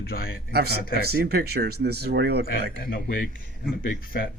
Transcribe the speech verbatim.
giant in I've, context. I've seen pictures, and this is what he looked and, like. And a wig and a big fat